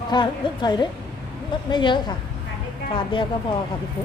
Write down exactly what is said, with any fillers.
ค่ะใส่ได้ไม่เยอะค่ะขาดเดียวก็พอค่ะพี่ปุ๊